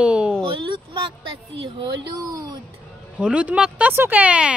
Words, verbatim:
হলুদ মাখতাছি হলুদ হলুদ মাখতাছো কেন?